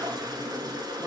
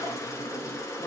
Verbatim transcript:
(no speech)